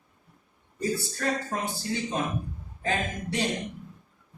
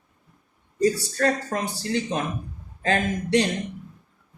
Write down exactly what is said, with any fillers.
extract from silicon and then